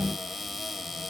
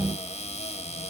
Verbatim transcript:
(no speech)